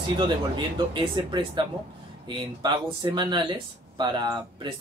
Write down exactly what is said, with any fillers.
He ido devolviendo ese préstamo en pagos semanales para préstamos